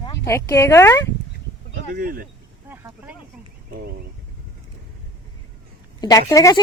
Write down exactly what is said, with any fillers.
애깨를? ডাক্তারের কাছে